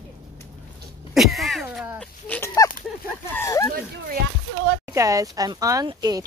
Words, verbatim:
Guys, I'm on a